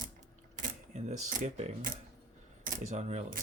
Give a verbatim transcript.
and this skipping is unrealistic.